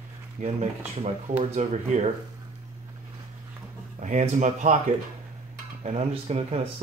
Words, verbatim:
Again, making sure my cord's over here. My hand's in my pocket, and I'm just going to kind of